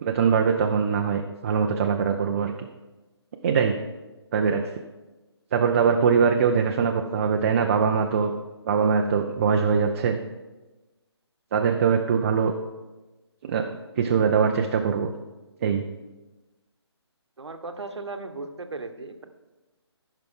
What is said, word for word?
বেতন বাড়বে তখন না হয় ভালো মতো চলাফেরা করবো আর কি, এটাই ভেবে রাখছি। তারপরে তো আবার পরিবারকেও দেখাশোনা করতে হবে, তাই না? বাবা মা তো বাবা মায়ের তো বয়স হয়ে যাচ্ছে, তাদেরকেও একটু ভালো আহ, কিছু দেওয়ার চেষ্টা করব, এই। তোমার কথা আসলে আমি বুঝতে পেরেছি।